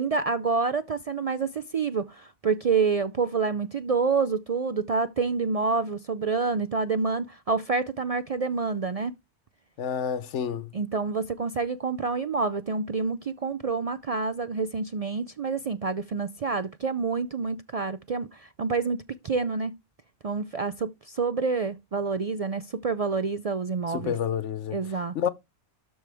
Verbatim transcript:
ainda agora tá sendo mais acessível, porque o povo lá é muito idoso, tudo, tá tendo imóvel sobrando, então a demanda, a oferta tá maior que a demanda, né? Ah, sim. Então você consegue comprar um imóvel. Tem um primo que comprou uma casa recentemente, mas assim, paga financiado, porque é muito, muito caro, porque é, é um país muito pequeno, né? Então a so- sobrevaloriza, né? Supervaloriza os imóveis. Supervaloriza. Exato.